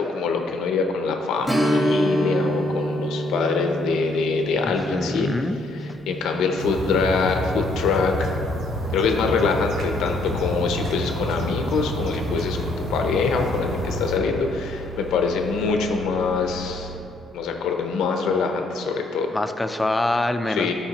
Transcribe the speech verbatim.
como lo que uno vive con la familia o con los padres de, de, de alguien, sí. Uh-huh. Y en cambio el food drag, food truck, creo que es más relajante, tanto como si fueses con amigos, como si fueses con tu pareja o con alguien que está saliendo. Me parece mucho más, no se acorde, más relajante sobre todo. Más casual, menos. Sí.